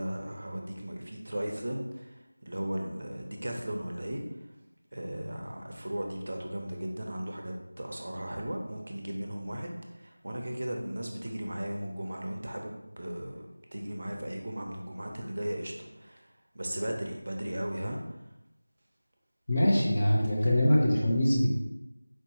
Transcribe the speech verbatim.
هوديك في ترايثلون اللي هو الديكاثلون ولا ايه، الفروع دي بتاعته جامده جدا، عنده حاجات اسعارها حلوه، ممكن نجيب منهم واحد. وانا كده كده الناس بتجري معايا يوم الجمعه، لو انت حابب تجري معايا في اي جمعه من الجمعات اللي جايه قشطه، بس بدري بدري قوي ها. ماشي، يعني هكلمك الخميس